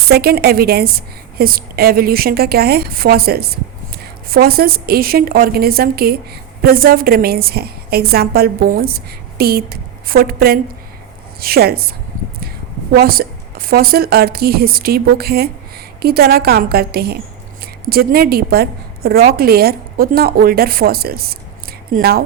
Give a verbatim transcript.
Second evidence evolution का क्या है, फॉसिल्स। फॉसिल्स एशिएंट ऑर्गेनिज्म के प्रिजर्व्ड रिमेन्स हैं, example bones, teeth, footprint, shells. Fossil अर्थ की हिस्ट्री बुक है की तरह काम करते हैं, जितने डीपर रॉक लेयर उतना ओल्डर फॉसिल्स। नाउ